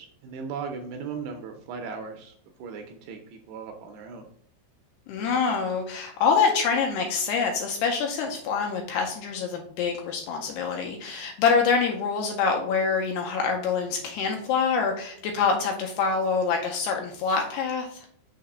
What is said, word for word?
And they log a minimum number of flight hours before they can take people up on their own. No, all that training makes sense, especially since flying with passengers is a big responsibility. But are there any rules about where, you know, hot air balloons can fly, or do pilots have to follow like a certain flight path?